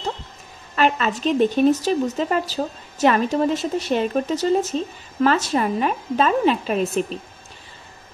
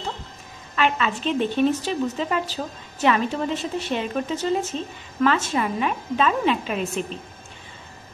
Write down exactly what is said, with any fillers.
আর আজকে দেখে নিশ্চয়ই বুঝতে পারছো যে আমি তোমাদের সাথে শেয়ার করতে চলেছি মাছ রান্নার দারুণ একটা রেসিপি।